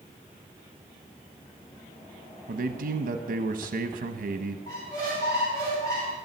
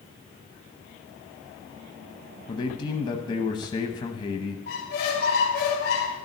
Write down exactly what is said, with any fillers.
For they deemed that they were saved from Hades.